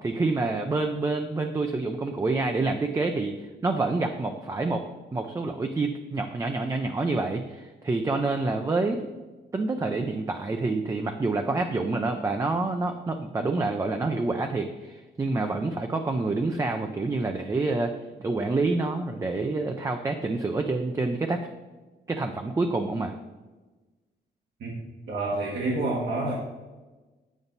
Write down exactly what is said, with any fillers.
Thì khi mà bên bên bên tôi sử dụng công cụ a i để làm thiết kế thì nó vẫn gặp một phải một một số lỗi chi nhỏ nhỏ nhỏ nhỏ nhỏ như vậy. Thì cho nên là với tính tới thời điểm hiện tại thì thì mặc dù là có áp dụng rồi đó, và nó nó nó và đúng là gọi là nó hiệu quả thiệt, nhưng mà vẫn phải có con người đứng sau và kiểu như là để để quản lý nó, rồi để thao tác chỉnh sửa trên trên cái tác cái thành phẩm cuối cùng không mà. Ừ. Rồi thì cái ý của ông đó thôi.